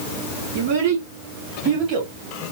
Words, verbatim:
You ready? Here we go.